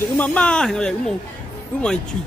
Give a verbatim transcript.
Uma má, uma uma